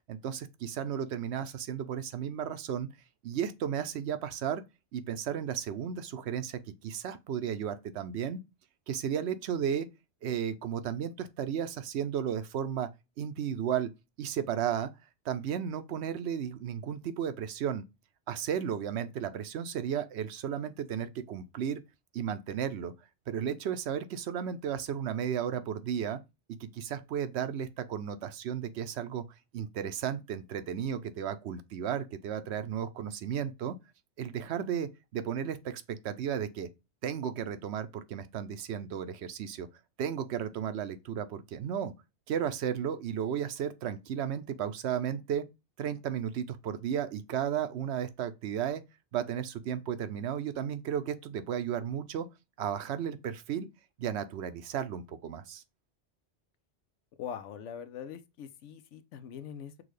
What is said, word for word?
Entonces, quizás no lo terminabas haciendo por esa misma razón, y esto me hace ya pasar y pensar en la segunda sugerencia que quizás podría ayudarte también, que sería el hecho de, eh, como también tú estarías haciéndolo de forma individual y separada, también no ponerle di- ningún tipo de presión. Hacerlo, obviamente, la presión sería el solamente tener que cumplir y mantenerlo, pero el hecho de saber que solamente va a ser una media hora por día y que quizás puedes darle esta connotación de que es algo interesante, entretenido, que te va a cultivar, que te va a traer nuevos conocimientos, el dejar de, de poner esta expectativa de que tengo que retomar porque me están diciendo el ejercicio, tengo que retomar la lectura porque no, quiero hacerlo y lo voy a hacer tranquilamente y pausadamente treinta minutitos por día y cada una de estas actividades va a tener su tiempo determinado. Y yo también creo que esto te puede ayudar mucho a bajarle el perfil y a naturalizarlo un poco más. Wow, la verdad es que sí, sí, también en ese